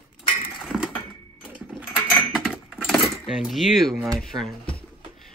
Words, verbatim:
And you, my friend,